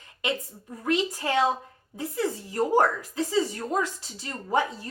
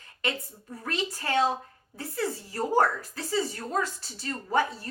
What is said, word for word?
It's retail. This is yours. This is yours to do what you